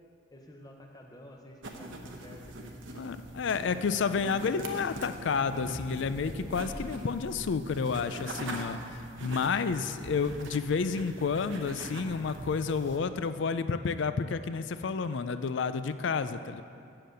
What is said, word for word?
Esses atacadão, assim, é, é que o Savanhago ele não é atacado, assim, ele é meio que quase que nem Pão de Açúcar, eu acho, assim, ó. Mas eu, de vez em quando, assim, uma coisa ou outra eu vou ali pra pegar, porque é que nem você falou, mano, é do lado de casa, tá ligado?